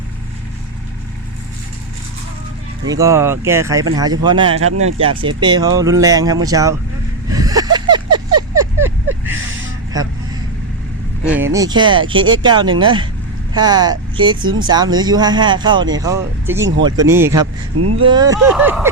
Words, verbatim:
นี่ก็แก้ไขปัญหาเฉพาะหน้าครับเนื่องจากเสียเป้เขารุนแรงครับเมื่อเช้า ครับนี่นี่แค่ เค เอ็กซ์ เก้าสิบเอ็ด นะถ้า เค เอ็กซ์ ศูนย์สาม หรือ ยู ห้าสิบห้า เข้าเนี่ยเขาจะยิ่งโหดกว่านี้ครับ